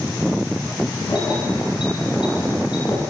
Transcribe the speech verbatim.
(no speech)